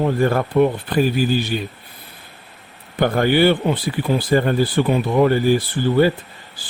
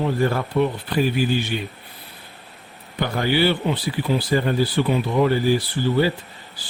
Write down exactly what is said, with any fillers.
des rapports privilégiés. Par ailleurs, en ce qui concerne les seconds rôles et les silhouettes,